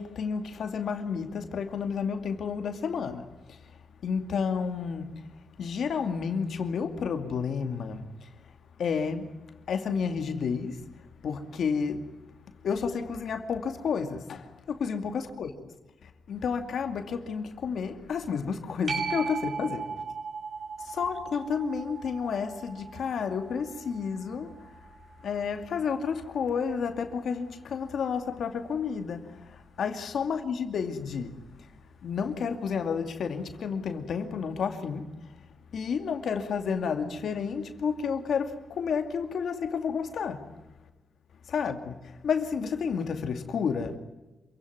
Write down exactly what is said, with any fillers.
tenho que fazer marmitas para economizar meu tempo ao longo da semana. Então, geralmente o meu problema é essa minha rigidez, porque eu só sei cozinhar poucas coisas. Eu cozinho poucas coisas. Então acaba que eu tenho que comer as mesmas coisas que é o que eu sei fazer. Só que eu também tenho essa de, cara, eu preciso é, fazer outras coisas, até porque a gente cansa da nossa própria comida. Aí soma a rigidez de não quero cozinhar nada diferente porque não tenho tempo, não tô afim. E não quero fazer nada diferente porque eu quero comer aquilo que eu já sei que eu vou gostar. Sabe? Mas assim, você tem muita frescura?